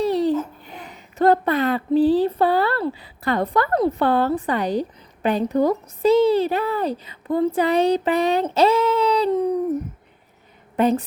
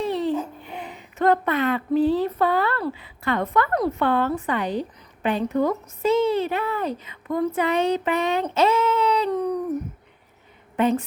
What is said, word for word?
ทั่วปากมีฟองขาวฟ้องฟองใสแปลงทุกซี่ได้ภูมิใจแปลงเองแปลง